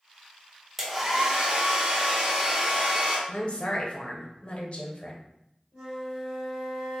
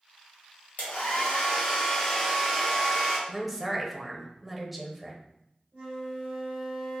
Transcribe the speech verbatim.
I'm sorry for him, muttered Jimfred.